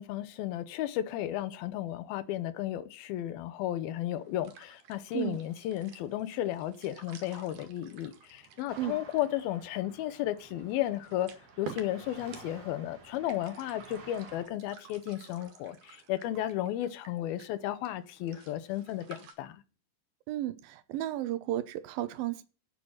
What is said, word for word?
方式呢，确实可以让传统文化变得更有趣，然后也很有用，那吸引嗯。年轻人主动去了解它们背后的意义。那嗯。通过这种沉浸式的体验和流行元素相结合呢，传统文化就变得更加贴近生活，也更加容易成为社交话题和身份的表达。嗯，那如果只靠创新